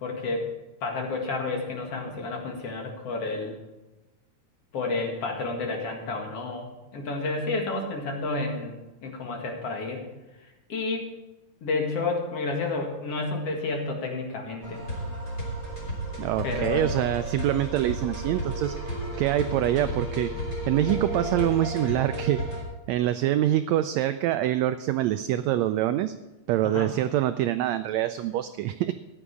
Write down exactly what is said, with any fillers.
porque pasa algo charro y es que no sabemos si van a funcionar por el, por el patrón de la llanta o no. Entonces sí, estamos pensando en, en cómo hacer para ir. Y de hecho, muy gracioso, no es un desierto técnicamente. Ok, pero, o sea, simplemente le dicen así. Entonces, ¿qué hay por allá? Porque en México pasa algo muy similar, que en la Ciudad de México cerca hay un lugar que se llama el Desierto de los Leones, pero el desierto no tiene nada, en realidad es un bosque.